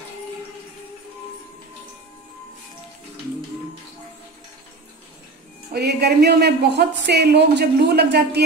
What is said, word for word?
और ये गर्मियों में बहुत से लोग, जब लू लग जाती है